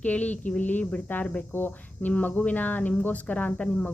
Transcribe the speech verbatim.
ಕೇಳಿ ಕಿವಿಲಿ ಬಿಡ್ತಾ ಇರಬೇಕು. ನಿಮ್ಮ ಮಗುವಿನ ನಿಮಗೋಸ್ಕರ ಅಂತ ನಿಮ್ಮ